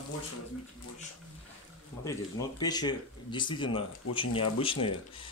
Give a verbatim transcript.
Больше возьмите, больше. Смотрите, ну печи действительно очень необычные.